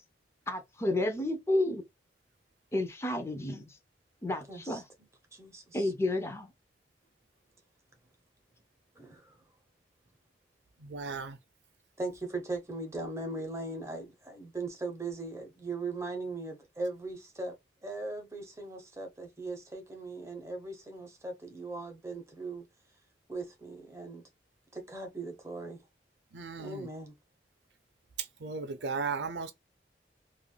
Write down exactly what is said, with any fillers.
I put everything inside of you. Now trust and get it out. Wow. Thank you for taking me down memory lane. I, I've been so busy. You're reminding me of every step, every single step that he has taken me and every single step that you all have been through with me. And to God be the glory. Mm. Amen. Glory to God. I almost